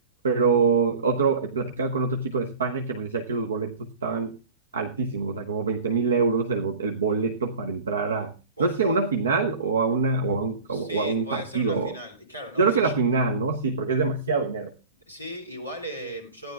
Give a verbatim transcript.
Pero otro, platicaba con otro chico de España que me decía que los boletos estaban altísimos, o sea, como veinte mil euros el, el boleto para entrar a, no sé, a una final o a, una, o a un, o a Sí, un puede ser una partido. final. Y claro, Yo ¿no? creo que Si la yo- final, ¿no? Sí, porque es demasiado dinero. Sí, igual eh, yo